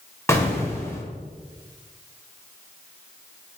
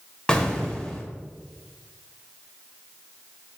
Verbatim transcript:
(no speech)